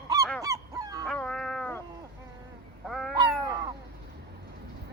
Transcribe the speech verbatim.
(no speech)